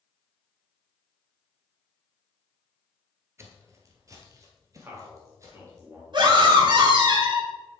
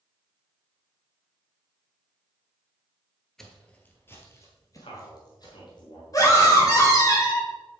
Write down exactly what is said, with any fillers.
Powerful. Don't walk.